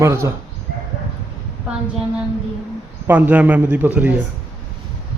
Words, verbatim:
ਵਰਜਾ ਪੰਜ M M ਦੀ ਪੰਜ M M ਦੀ ਪੱਥਰੀ ਆ।